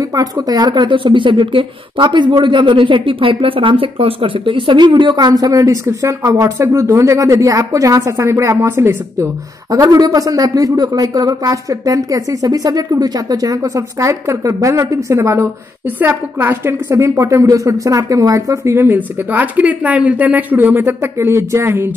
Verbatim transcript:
Parts को तैयार करते हो सभी सब्जेक्ट के, तो आप इस बोर्ड एग्जाम दो हज़ार पच्चीस प्लस आराम से क्रॉस कर सकते हो। इस सभी वीडियो का आंसर मैंने डिस्क्रिप्शन और व्हाट्सएप ग्रुप दोनों जगह दे दिया, आपको जहां से आसानी पड़े आप वहां से ले सकते हो। अगर वीडियो पसंद है प्लीज वीडियो को लाइक करो। अगर क्लास टेंथ के ऐसे सभी सब्जेक्ट की वीडियो चाहते हो चैनल को सब्सक्राइब कर बेल नोटिफिकेशन दबा लो, इससे आपको क्लास टेन के सभी इंपॉर्टेंट वीडियो नोटिफिकेशन आपके मोबाइल पर फ्री में मिल सके। तो आज के लिए इतना ही, मिलते हैं नेक्स्ट वीडियो में, तब तक के लिए जय हिंद।